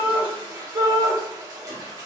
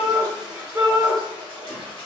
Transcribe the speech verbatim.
(no speech)